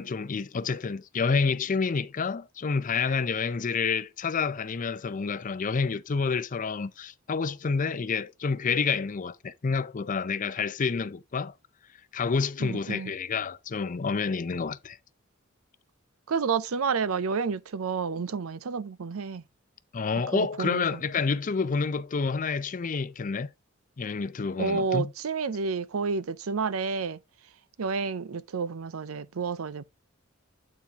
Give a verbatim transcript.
좀 이, 어쨌든 여행이 취미니까 좀 다양한 여행지를 찾아다니면서 뭔가 그런 여행 유튜버들처럼 하고 싶은데 이게 좀 괴리가 있는 것 같아. 생각보다 내가 갈 수 있는 곳과 가고 싶은 곳의 음. 괴리가 좀 엄연히 있는 것 같아. 그래서 나 주말에 막 여행 유튜버 엄청 많이 찾아보곤 해. 어, 그거 어, 그러면 보면서. 약간 유튜브 보는 것도 하나의 취미겠네? 여행 유튜브 보는 것도? 어, 취미지. 거의 이제 주말에 여행 유튜브 보면서 이제 누워서 이제